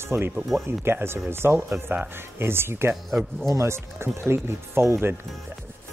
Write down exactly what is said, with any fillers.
fully, but what you get as a result of that is you get a almost completely folded